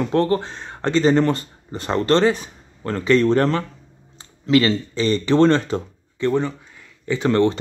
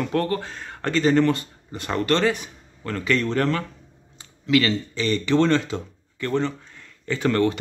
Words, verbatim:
un poco. Aquí tenemos los autores. Bueno, Kei Urama. Miren, eh, qué bueno esto. Qué bueno. Esto me gusta.